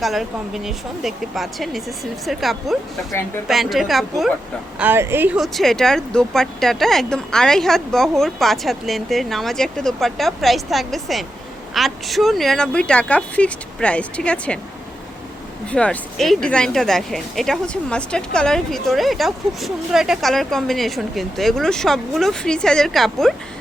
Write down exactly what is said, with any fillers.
Colour combination দেখতে পাচ্ছেন, নিচে স্লিভসের কাপড়, প্যান্টের কাপড়, আর এই হচ্ছে এটার দোপাট্টাটা একদম আড়াই হাত বহর পাঁচ হাত লেন্থের নামাজি একটা দোপাট্টা। প্রাইস থাকবে সেম আটশো নিরানব্বই টাকা ফিক্সড প্রাইস, ঠিক আছে ভিউয়ার্স। এই ডিজাইনটা দেখেন, এটা হচ্ছে মাস্টার্ড কালারের ভিতরে, এটাও খুব সুন্দর একটা কালার কম্বিনেশন, কিন্তু এগুলো সবগুলো ফ্রি সাইজের কাপড়।